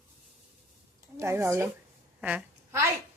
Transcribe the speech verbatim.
তাই ভাবলাম। হ্যাঁ হাই